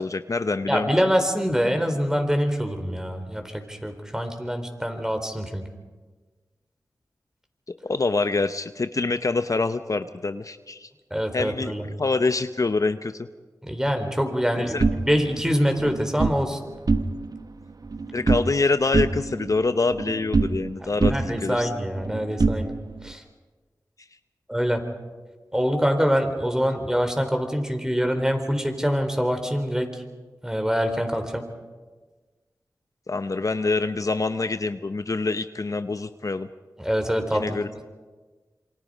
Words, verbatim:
olacak. Nereden Ya biliyorum? bilemezsin de en azından denemiş olurum ya. Yapacak bir şey yok. Şu ankinden cidden rahatsızım çünkü. O da var gerçi. Tepdili mekanda ferahlık vardır derler. Evet Hem evet bir öyle. hava değişikliği olur en kötü. Yani çok Hem yani senin beş iki yüz metre ötesi ama olsun. senin kaldığın yere daha yakınsa bir de orada daha bile iyi olur yani. Daha rahat gidip Neredeyse gelirsin. aynı ya. Neredeyse aynı. Öyle. Oldu kanka, ben o zaman yavaştan kapatayım çünkü yarın hem full çekeceğim hem sabahçıyım direkt. E, bayağı erken kalkacağım. Tamamdır. Ben de yarın bir zamanla gideyim. Bu müdürle ilk günden bozutmayalım. Evet evet Yine tatlı. görüp